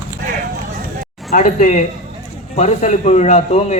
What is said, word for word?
அடுத்து பரிசளிப்பு விழா துவங்க